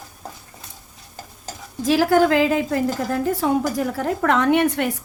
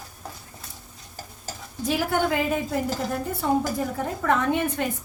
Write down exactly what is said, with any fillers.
జీలకర్ర వేడైపోయింది కదండి, సోంపు జీలకర్ర. ఇప్పుడు ఆనియన్స్ వేసుకో